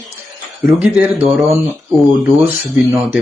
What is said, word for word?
রোগীদের ধরন ও ডোজ ভিন্ন হতে